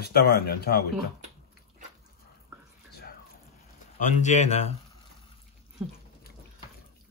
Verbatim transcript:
맛있다만 연창하고 있죠. 응. 자, 언제나